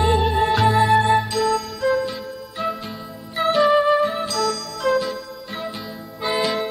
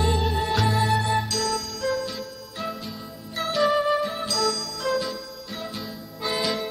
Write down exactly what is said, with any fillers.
(no speech)